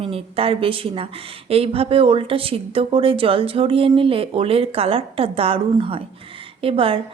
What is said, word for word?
Minute, তার বেশি না। এইভাবে ওলটা সিদ্ধ করে জল ঝরিয়ে নিলে ওলের কালারটা দারুণ হয়। এবার